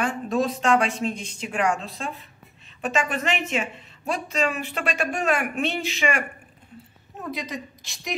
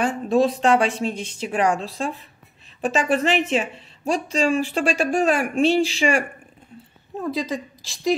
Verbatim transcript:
до ста восьмидесяти градусов. Вот так вот, знаете, вот чтобы это было меньше, ну, где-то четыре